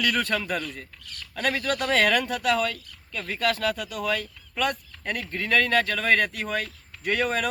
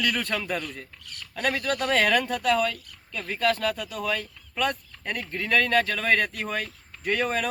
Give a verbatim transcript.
લીલુંછમ ધરું છે. અને મિત્રો તમે હેરાન થતા હોય કે વિકાસ ના થતો હોય પ્લસ એની ગ્રીનરી ના જળવાઈ રહેતી હોય, જોયો એનો